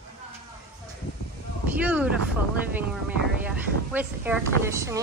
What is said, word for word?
Beautiful living room area with air conditioning.